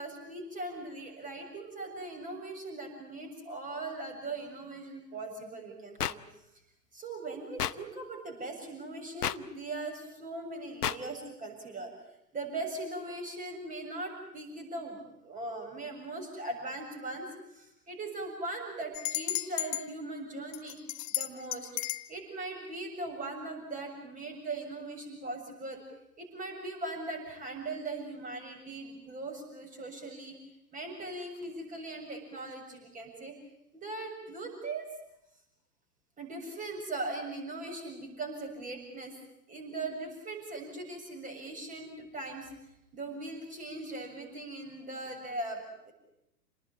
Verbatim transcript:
speech and re- writings are the innovation that makes all other innovation possible, we can say. So when we think about the best innovation, there are so many layers to consider. The best innovation may not be the uh, may most advanced ones. It is the one that changed the human journey the most. It might be the one of that made the innovation possible. It might be one that handled the humanity, grows socially, mentally, physically, and technology, we can say. The truth is, a difference uh, in innovation becomes a greatness. In the different centuries in the ancient times, the wheel changed everything in the, the